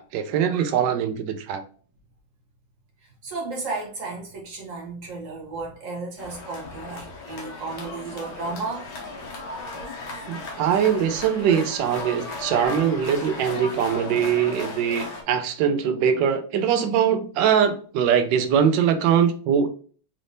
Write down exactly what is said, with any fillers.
Definitely fallen into the trap. So, besides science fiction and thriller, what else has caught your eye? Any comedies or drama? I recently saw this charming little indie comedy, The Accidental Baker. It was about uh like this disgruntled account who